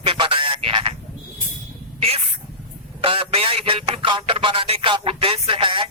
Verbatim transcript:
पे बनाया गया है। इस पे आई हेल्प यू काउंटर बनाने का उद्देश्य है